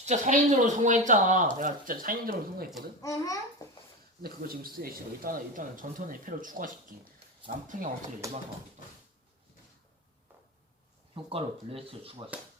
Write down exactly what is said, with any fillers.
진짜 살인으로 성공했잖아. 내가 진짜 살인으로 성공했거든. 응. 근데 그거 지금 쓰레쉬. 일단은 일단은 전투원의 패를 추가시키. 남풍의 어트를 일반화하겠다. 효과를 블레스를 추가시키.